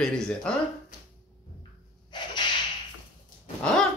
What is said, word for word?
Périzet, hein? Hein?